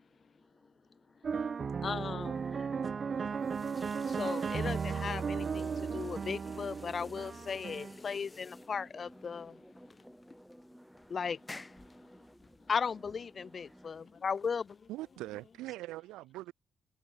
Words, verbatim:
Um, so it doesn't have anything to do with Bigfoot, but I will say it plays in the part of the, like, I don't believe in Bigfoot, but I will believe. What the hell? Y'all bully